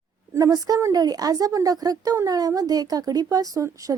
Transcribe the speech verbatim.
नमस्कार मंडळी, आज आपण रखरखत्या उन्हाळ्यामध्ये काकडीपासून